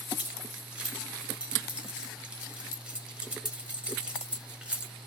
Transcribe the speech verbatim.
(no speech)